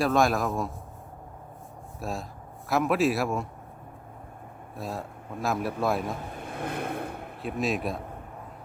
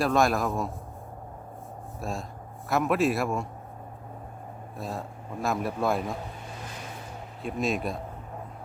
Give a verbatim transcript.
เรียบร้อยแล้วครับผมก็คำพอดีครับผมก็พดน้ำเรียบร้อยเนาะคลิปนี้ก็